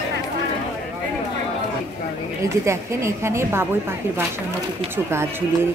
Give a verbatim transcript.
এই যে দেখেন এখানে বাবুই পাখির বাসার মতো কিছু গাছ ঝুলিয়ে